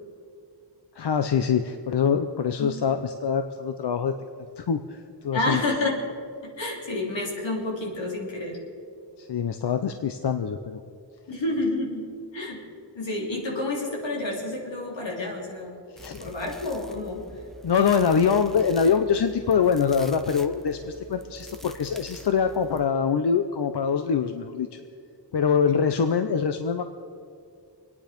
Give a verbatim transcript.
Ah, sí, sí, por eso, por eso estaba, me estaba costando trabajo detectar tu, tu acento. Sí, mezcla un poquito sin querer. Sí, me estabas despistando, yo creo. Sí, ¿y tú cómo hiciste para llevarse ese globo para allá? O sea, ¿por barco o cómo? No, no, en avión, en avión, yo soy un tipo de bueno, la verdad, pero después te cuento esto porque esa, esa historia era como para un libro, como para dos libros, mejor dicho. Pero el resumen, el resumen